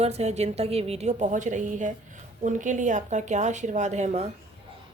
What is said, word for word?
Viewers हैं जिन तक ये वीडियो पहुंच रही है, उनके लिए आपका क्या आशीर्वाद है माँ?